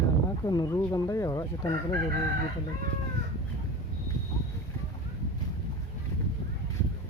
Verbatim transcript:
Karena aku nuru kan ya orang cetan kena nuru gitu loh.